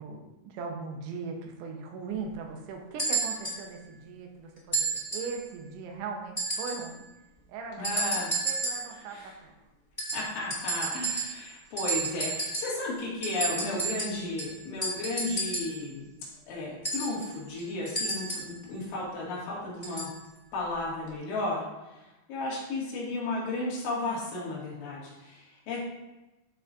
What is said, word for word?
de algum dia que foi ruim para você? O que, que aconteceu nesse dia que você pode dizer, esse dia realmente foi ruim? Era melhor você levantar para cá. Pois é. Você sabe o que, que é o meu grande, meu grande é, trunfo, diria assim, em falta, na falta de uma palavra melhor? Eu acho que seria uma grande salvação, na verdade. É